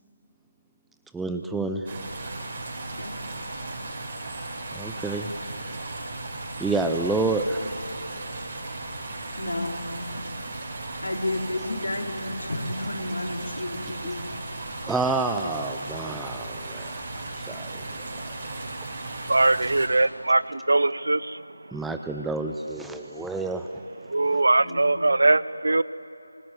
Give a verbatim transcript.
twenty twenty. Okay. You got a Lord? No. I do Oh, wow, man. Sorry. Sorry to hear that. My condolences. My condolences as well. Oh, I know how that feels.